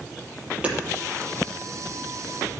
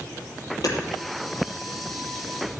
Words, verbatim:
(no speech)